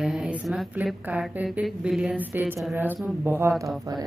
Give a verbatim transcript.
इस समय फ्लिपकार्ट पे बिग बिलियंस डे चल रहा है, उसमें बहुत ऑफर है।